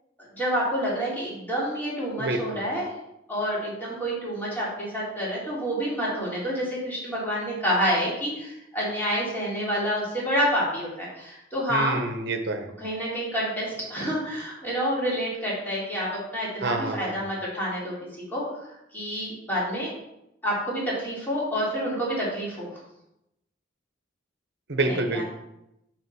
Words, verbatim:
जब आपको लग रहा है कि एकदम ये टू मच हो रहा बिल्कुल। है और एकदम कोई टू मच आपके साथ कर रहा है, तो वो भी मत होने दो। जैसे कृष्ण भगवान ने कहा है कि अन्याय सहने वाला उससे बड़ा पापी होता है। तो हाँ, हुँ, ये तो है। कहीं ना कहीं कंटेस्ट यू नो रिलेट करता है कि आप अपना इतना हाँ, भी हाँ, हाँ। फायदा मत उठाने दो किसी को कि बाद में आपको भी तकलीफ हो और फिर उनको भी तकलीफ हो। बिल्कुल, यही है। बिल्कुल।